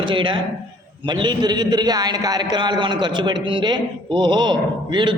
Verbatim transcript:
చేయడా మళ్ళీ తిరిగి తిరిగి ఆయన కార్యక్రమాలకు మనం ఖర్చు పెడుతుంటే ఓహో వీడు